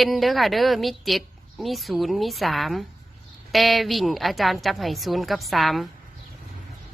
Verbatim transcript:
เป็นเด้อค่ะเด้อมีเจ็ดมีศูนย์มีสามแต่วิ่งอาจารย์จับให้ศูนย์กับสาม